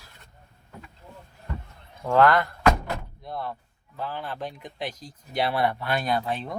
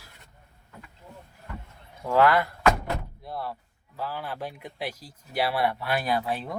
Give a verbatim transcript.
વાહ જો બાણા બંધ કરતા શીખી ગયા અમારા ભાણિયા ભાઈઓ.